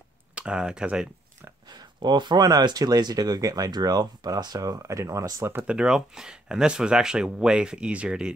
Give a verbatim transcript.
because uh, I, well, for one, I was too lazy to go get my drill, but also I didn't want to slip with the drill. And this was actually way easier to